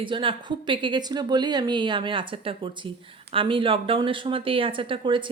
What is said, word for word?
এই জন্য খুব পেকে গেছিলো বলেই আমি এই আমের আচারটা করছি। আমি লকডাউনের সময়তে এই আচারটা করেছি।